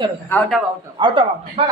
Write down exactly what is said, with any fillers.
out of out of out of